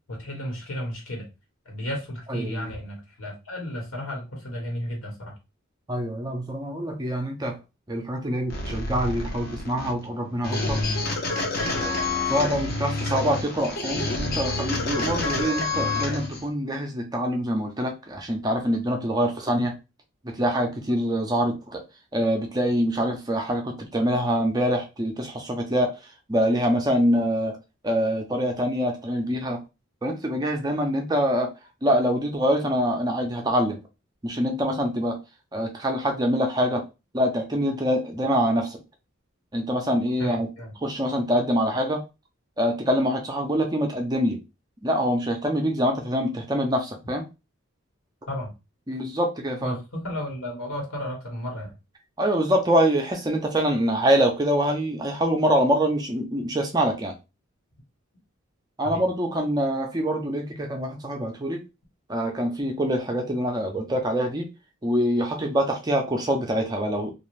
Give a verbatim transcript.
وتحل مشكلة مشكلة، بيسهل كتير ايوه يعني إنك تحلها. الصراحة الكورس ده جميل جدا صراحة. ايوه، لا بصراحه اقول لك يعني انت الحاجات اللي هي بتشجعك دي تحاول تسمعها وتقرب منها اكتر، سواء لو مش بتعرف تسمع تقرا صوت. انت خليك برضه ايه، انت دايما تكون جاهز للتعلم زي ما قلت لك، عشان انت عارف ان الدنيا بتتغير في ثانيه. بتلاقي حاجات كتير ظهرت، آه، بتلاقي مش عارف حاجه كنت بتعملها امبارح ت- تصحى الصبح تلاقي بقى ليها مثلا آه، آه، طريقه تانية تتعمل بيها. فانت تبقى جاهز دايما ان انت آه، لا لو دي اتغيرت انا انا عادي هتعلم. مش ان انت مثلا تبقى آه، تخلي حد يعمل لك حاجه، لا تعتمد انت دايما على نفسك. انت مثلا ايه أيوة يعني، فعلا. تخش مثلا تقدم على حاجه، آه، تكلم واحد صاحبك بيقول لك ايه ما تقدم لي، لا هو مش هيهتم بيك زي ما انت تهتم تهتم بنفسك، فاهم؟ طبعا. بالظبط كده. ف وخصوصا لو الموضوع اتكرر أكتر من مرة يعني. ايوه بالظبط، هو هيحس ان انت فعلا عاله وكده، وهيحاول مره على مره مش مش هيسمع لك يعني. انا أيوة. برضو كان في برضو لينك كده، كان واحد صاحبي بعته لي، آه، كان في كل الحاجات اللي انا قلت لك عليها دي، وحاطط بقى تحتيها الكورسات بتاعتها بقى، لو